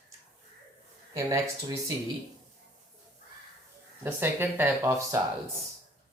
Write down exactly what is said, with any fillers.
Okay, next we see the second type of cells.